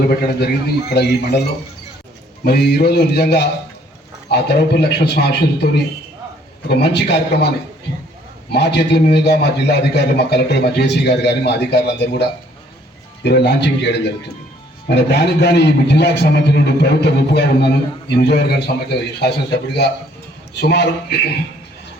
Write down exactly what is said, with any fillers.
పెట్టడం జరిగింది ఇక్కడ ఈ మండలంలో. మరి ఈరోజు నిజంగా ఆ ధర్మపురి లక్ష్మణస్వామి ఆశీస్సులతో ఒక మంచి కార్యక్రమాన్ని మా చేతుల మీదుగా మా జిల్లా అధికారులు, మా కలెక్టర్, మా జేసీ గారు కానీ మా అధికారులందరూ కూడా ఈరోజు లాంచింగ్ చేయడం జరుగుతుంది. మరి దానికి కానీ ఈ జిల్లాకు సంబంధించిన ప్రభుత్వ విప్పుగా ఉన్నాను. ఈ నియోజకవర్గానికి సంబంధించిన శాసనసభ్యుడిగా సుమారు